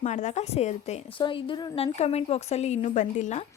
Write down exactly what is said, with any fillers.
ಮಾಡಿದಾಗ ಸೇರುತ್ತೆ. ಸೊ ಇದು ನನ್ನ ಕಮೆಂಟ್ ಬಾಕ್ಸಲ್ಲಿ ಇನ್ನೂ ಬಂದಿಲ್ಲ.